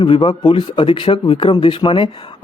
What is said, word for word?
विभाग पोलीस अधीक्षक विक्रम देशमाने